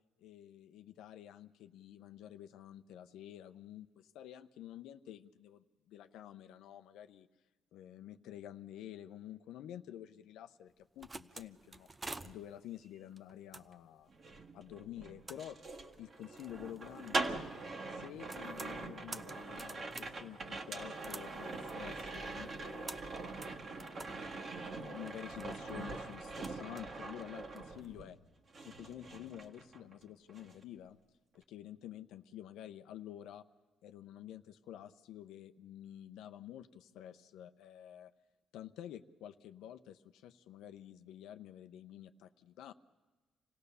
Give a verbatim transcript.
ehm, evitare anche di mangiare pesante la sera, comunque stare anche in un ambiente intendevo della camera, no, magari, ehm, mettere candele, comunque un ambiente dove ci si rilassa perché appunto il tempio, no, è dove alla fine si deve andare a a dormire. Però il consiglio che lo danno è magari situazioni stressanti, allora là il consiglio è semplicemente rimuoversi da una situazione negativa, perché evidentemente anch'io magari allora ero in un ambiente scolastico che mi dava molto stress, ehm, tant'è che qualche volta è successo magari di svegliarmi e avere dei mini attacchi di pa